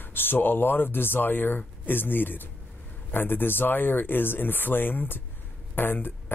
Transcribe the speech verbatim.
So a lot of desire is needed, and the desire is inflamed and